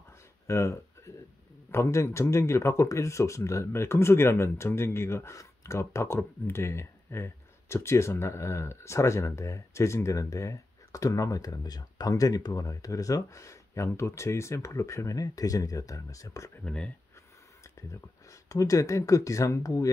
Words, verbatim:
어, 방전, 정전기를 밖으로 빼줄 수 없습니다. 만약 금속이라면 정전기가 밖으로 이제 예, 접지에서 나, 어, 사라지는데, 재진되는데 그대로 남아있다는 거죠. 방전이 불가능하다. 그래서 양도체의 샘플러 표면에 대전이 되었다는 거예요. 샘플러 표면에. 두 번째는 탱크 기상부에